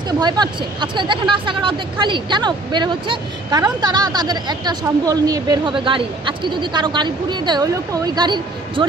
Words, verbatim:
ভয় পাচ্ছে। আজকে দেখেন রাস্তাঘাট অর্ধেক খালি, কেন বের হচ্ছে? কারণ তারা তাদের একটা সম্বল নিয়ে বের হবে গাড়ি। আজকে যদি কারো গাড়ি পুড়িয়ে দেয়, ওই লোকটা ওই গাড়ির